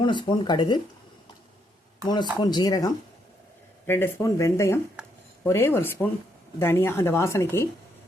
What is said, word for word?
மூணு ஸ்பூன் கடுகு, மூணு ஸ்பூன் ஜீரகம், ரெண்டு ஸ்பூன் வெந்தயம், ஒரே ஒரு ஸ்பூன் தனியா அந்த வாசனைக்கு,